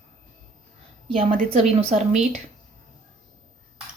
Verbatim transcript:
यामध्ये चवीनुसार मीठ,